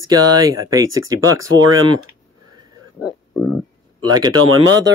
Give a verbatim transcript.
guy. I paid sixty bucks for him. Like I told my mother.